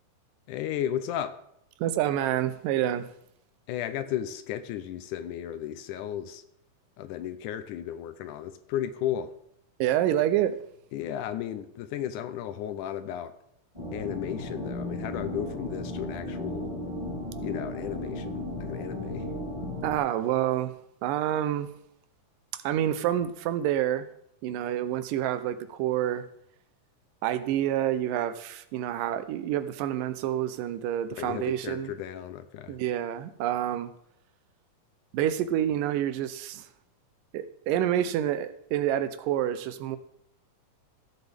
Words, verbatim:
Hey, what's up? What's up, man? How you doing? Hey, I got those sketches you sent me or the sales of that new character you've been working on. It's pretty cool. Yeah, you like it? Yeah, I mean, the thing is, I don't know a whole lot about animation though. I mean, how do I go from this to an actual, you know, an animation, like an anime? Ah, well, um, I mean, from from there, you know, once you have like the core idea, you have, you know, how you you have the fundamentals and the the Like you have the character foundation. down. Okay. Yeah. Um, basically, you know, you're just animation in, at its core is just more.